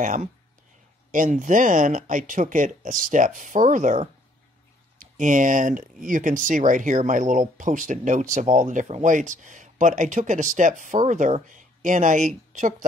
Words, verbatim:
And then I took it a step further, and you can see right here my little post-it notes of all the different weights. But I took it a step further, and I took the